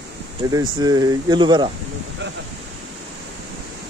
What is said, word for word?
It is uh, aloe vera.